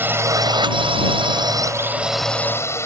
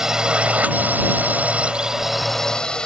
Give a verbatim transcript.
(no speech)